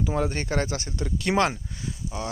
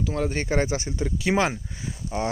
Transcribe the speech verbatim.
तुम्हाला जर हे करायचं असेल तर किमान